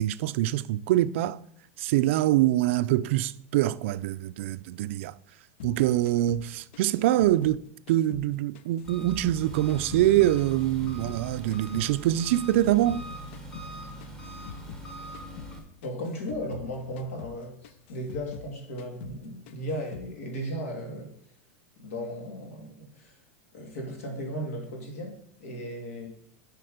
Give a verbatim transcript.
Et je pense que les choses qu'on ne connaît pas, c'est là où on a un peu plus peur quoi, de, de, de, de- de l'I A. Donc, euh, je ne sais pas euh, de, de- de- de- où, où- où tu veux commencer. Euh, voilà, de- de- des choses positives peut-être avant. Donc, comme tu veux, alors moi, pour ma part, euh, déjà, je pense que euh, l'I A est, est déjà euh, dans, euh, fait partie intégrante de notre quotidien. Et